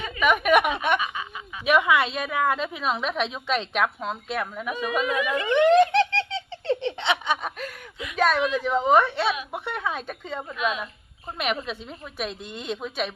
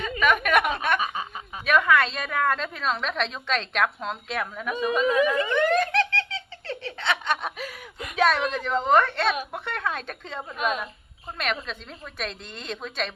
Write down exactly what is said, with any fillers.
แล้วพี่น้องนะเดี๋ยวหายยาดาเด้อพี่น้องเด้อถ้าอยู่ไก่จับหอมแก้มแล้วนะสุภาพเลยนะคุณยายมันก็จะบอกโอ๊ยเอ็ดไม่เคยหายจากเทือเพิ่นว่านะคุณแม่เพิ่นก็สิมีผู้ใจดีผู้ใจ